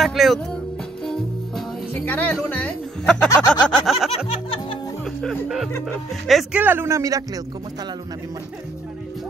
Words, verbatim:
Cleuto. Sin cara de luna, ¿eh? Es que la luna, mira, Cleuto, cómo está la luna, mi hermano.